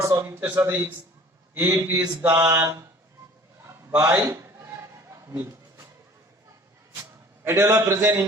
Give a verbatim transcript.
of equation is it is done by me. It is a present